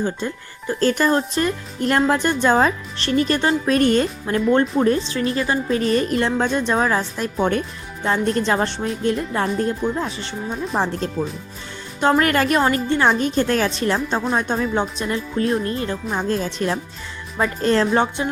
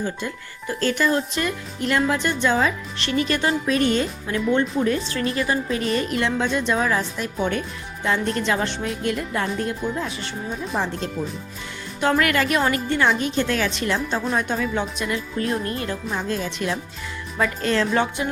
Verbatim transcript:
Hotel. তো এটা হচ্ছে ইলামবাজার যাওয়ার শ্রীনিকেতন পেরিয়ে, মানে বোলপুরে শ্রীনিকেতন পেরিয়ে ইলামবাজার যাওয়ার রাস্তায় পড়ে। ডান দিকে যাওয়ার সময় গেলে ডান দিকে পড়বে, আসার সময় হলে বাঁ দিকে পড়বে। তো আমরা এর আগে অনেক দিন আগেই খেতে গেছিলাম, তখন হয়তো আমি ব্লগ চ্যানেল খুলিও নি, এরকম আগে গেছিলাম। But blog channel